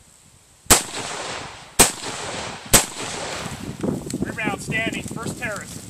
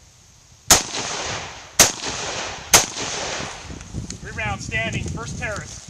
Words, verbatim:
Rebound standing, first terrace.